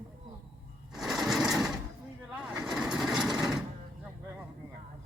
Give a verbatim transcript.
มีเวลา